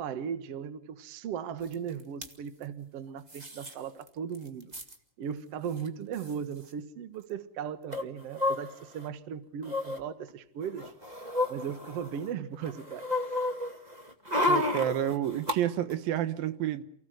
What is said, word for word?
parede, eu lembro que eu suava de nervoso com ele perguntando na frente da sala para todo mundo. Eu ficava muito nervoso, eu não sei se você ficava também, né? Apesar de você ser mais tranquilo com nota, essas coisas, mas eu ficava bem nervoso, cara. Pô, cara, eu, eu tinha essa, esse ar de tranquilidade.